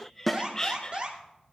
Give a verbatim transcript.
(no speech)